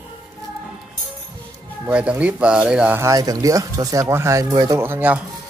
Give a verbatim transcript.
mười tầng lít và đây là hai tầng đĩa cho xe có hai mươi tốc độ khác nhau.